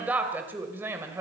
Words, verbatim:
doctor to examine her.